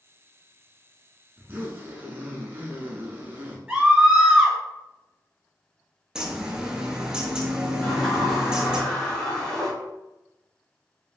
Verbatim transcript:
(no speech)